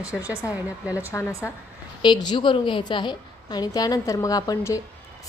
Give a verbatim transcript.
मॅशरच्या सहाय्याने आपल्याला छान असा एक जीव करून घ्यायचा आहे आणि त्यानंतर मग आपण जे